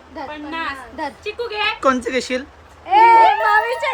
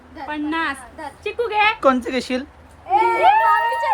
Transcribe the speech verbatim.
पन्नास चिकू घे. कोणचे घेशील?